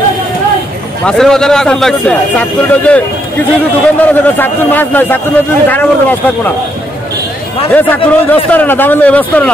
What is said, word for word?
মাছের বাজারে আগুন লাগছে সাতপুর যে কিছু কিছু দোকানদার আছে সাতপুর মাছ নাই সাতপুর যদি খারাপ করতে মাছ থাকবো না এ সাতপুর ব্যস্ত না দামে ব্যস্ত না